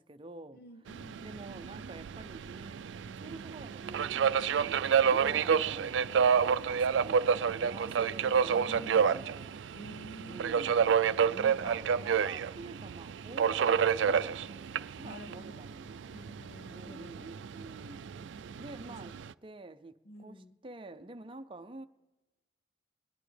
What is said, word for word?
けど、うん、でもなんかやっぱり、Buenas noches, estación terminal Los Dominicos. En esta oportunidad las puertas se abrirán costado izquierdo según sentido de marcha. Precaución del movimiento del tren al cambio de vía. Por su preferencia, gracias.